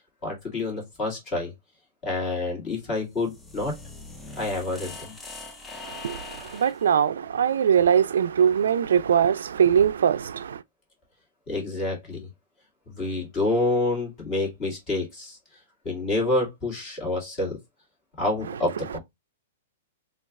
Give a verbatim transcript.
perfectly on the first try, and if I could not, I avoided them. But now I realize improvement requires failing first. Exactly. We don't make mistakes. We never push ourselves out of the box.